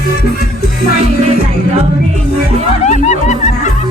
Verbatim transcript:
ไม่ได้ใส่โรดิ้งเลย